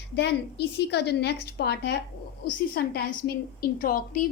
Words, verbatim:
then इसी का जो नेक्स्ट पार्ट है उसी सेंटेंस में इंट्रोगेटिव